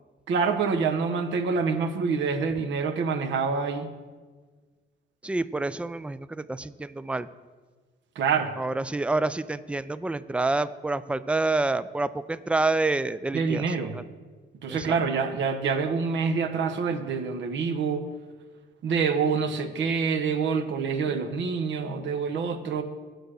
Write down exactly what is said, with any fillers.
Claro, pero ya no mantengo la misma fluidez de dinero que manejaba ahí. Sí, por eso me imagino que te estás sintiendo mal. Claro, Ahora sí, ahora sí te entiendo por la entrada, por la falta, por la poca entrada de, de de dinero. liquidación. ¿Vale? Entonces, claro, Exacto. ya, ya, ya debo un mes de atraso del- de, donde vivo, debo no sé qué, debo el colegio de los niños, debo el otro.